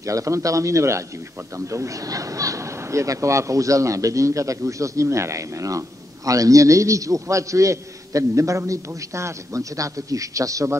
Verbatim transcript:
Ale Franta vám ji nevrátí už potom, to už je taková kouzelná bedinka, tak už to s ním nehrajeme, no. Ale mě nejvíc uchvacuje ten nemarný polštářek. On se dá totiž časovat